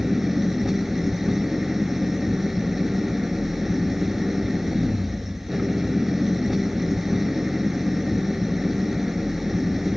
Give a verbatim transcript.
(no speech)